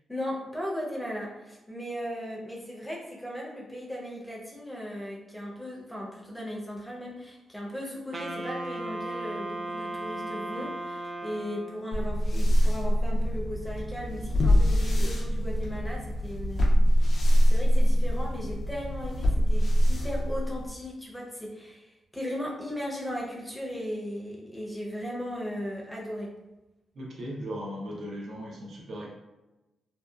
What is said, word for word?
Non, pas au Guatemala, mais, heu, mais c'est vrai que c'est quand même le pays d'Amérique latine, heu, qui est un peu enfin plutôt d'Amérique centrale même, qui est un peu sous-coté. C'est pas le pays dans lequel, heu, beaucoup de touristes vont et pour en avoir fait pour avoir fait un peu le Costa Rica, le Mexique, enfin un peu les pays autour du Guatemala, c'était, mmh c'est vrai que c'est différent, mais j'ai tellement aimé, c'était hyper authentique, tu vois? C'est tu vraiment immergé dans la culture et et j'ai vraiment, heu, adoré. OK, genre en mode, heu, les gens ils sont super